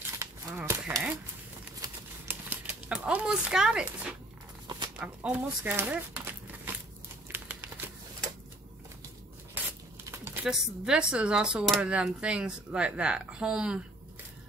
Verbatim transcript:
Okay. I've almost got it. I've almost got it. This, this is also one of them things like that home